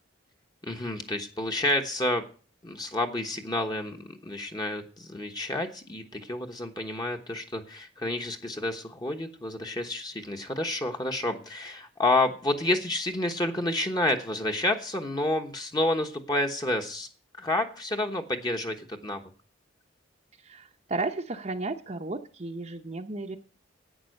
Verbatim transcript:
Мгм. То есть, получается, м, слабые сигналы, м, начинают замечать и таким образом понимают то, что хронический стресс уходит, возвращается чувствительность. Хорошо, хорошо. А вот если чувствительность только начинает возвращаться, но снова наступает стресс, как все равно поддерживать этот навык? Старайся сохранять короткие ежедневные ритуалы.